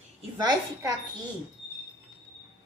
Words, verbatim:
E vai ficar aqui